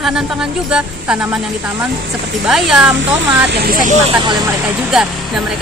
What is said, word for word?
Tahanan pangan juga, tanaman yang di taman seperti bayam, tomat yang bisa dimakan oleh mereka juga, dan mereka